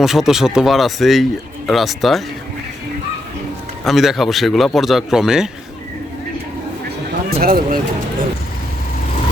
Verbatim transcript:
শত শতবার আছে এই রাস্তায়, আমি দেখাবো সেগুলো পর্যায়ক্রমে।